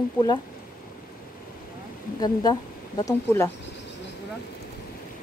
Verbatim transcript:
Pula. Ganda. Batong pula.